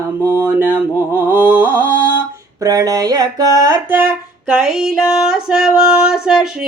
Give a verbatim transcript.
నమో నమో ప్రళయకర్త కైలాసవాస Shri